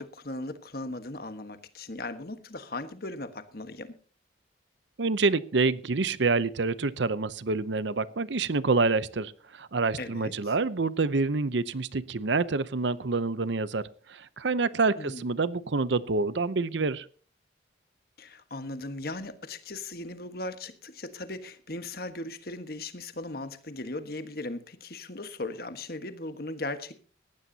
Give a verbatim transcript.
kullanılıp kullanılmadığını anlamak için. Yani bu noktada hangi bölüme bakmalıyım? Öncelikle giriş veya literatür taraması bölümlerine bakmak işini kolaylaştırır. Evet. Araştırmacılar burada verinin geçmişte kimler tarafından kullanıldığını yazar. Kaynaklar kısmı Hımm, da bu konuda doğrudan bilgi verir. anladım. Yani açıkçası yeni bulgular çıktıkça tabii bilimsel görüşlerin değişmesi bana mantıklı geliyor diyebilirim. Peki şunu da soracağım. Şimdi bir bulgunun gerçek